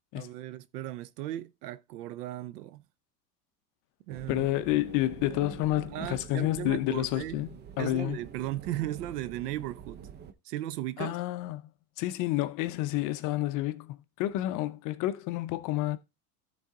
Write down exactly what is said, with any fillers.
A Es- ver, espera, me estoy acordando. pero Eh, de, y de, de todas formas, ah, las ya, canciones ya me de, de los acordé. ochenta, a Es ver, la dime. de, perdón, es la de The Neighborhood. ¿Sí los ubicas? Ah, sí, sí, no, esa sí, esa banda sí ubico. Creo que son, aunque creo que son un poco más.